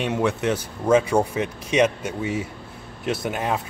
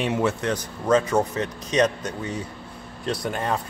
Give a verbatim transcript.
With this retrofit kit that we, just an after